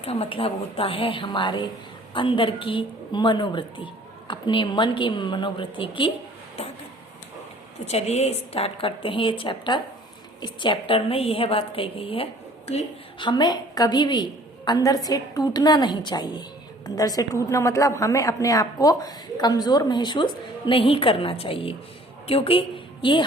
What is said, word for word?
का मतलब होता है हमारे अंदर की मनोवृत्ति, अपने मन की मनोवृत्ति की ताकत। तो चलिए स्टार्ट करते हैं ये चैप्टर। इस चैप्टर में यह बात कही गई है कि हमें कभी भी अंदर से टूटना नहीं चाहिए। अंदर से टूटना मतलब हमें अपने आप को कमज़ोर महसूस नहीं करना चाहिए, क्योंकि ये